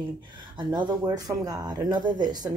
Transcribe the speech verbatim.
Another word from God, another this, another